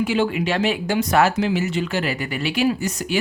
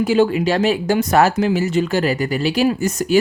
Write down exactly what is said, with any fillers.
के लोग इंडिया में एकदम साथ में मिलजुल कर रहते थे, लेकिन इस ये